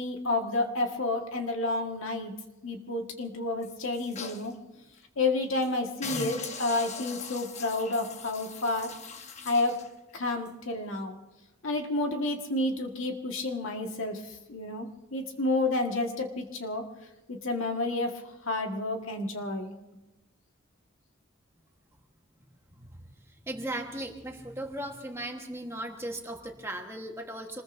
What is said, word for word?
of the effort and the long nights we put into our studies, you know. Every time I see it, I feel so proud of how far I have come till now. And it motivates me to keep pushing myself, you know. It's more than just a picture, it's a memory of hard work and joy. Exactly. My photograph reminds me not just of the travel but also